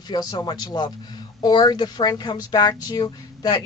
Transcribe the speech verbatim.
feel so much love. Or the friend comes back to you that